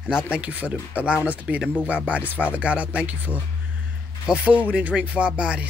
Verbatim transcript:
And I thank you for the, allowing us to be able to move our bodies, Father God. I thank you for, for food and drink for our bodies.